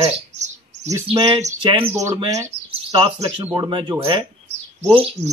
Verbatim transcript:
है, जिसमें चयन बोर्ड में, स्टाफ सिलेक्शन बोर्ड में जो है वो